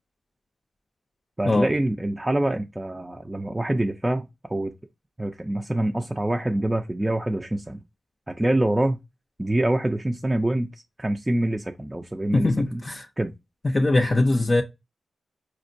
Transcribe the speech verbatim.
فهتلاقي اه. ال- الحلبة انت لما واحد يلفها، او مثلا اسرع واحد جابها في دقيقة واحد وعشرين ثانية، هتلاقي اللي وراه دقيقة واحد وعشرين ثانية بوينت خمسين ملي سكند او سبعين ملي سكند كده. ده كده بيحددوا ازاي؟